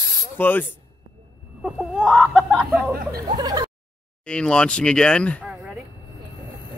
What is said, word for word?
Close. Launching again. All right, ready?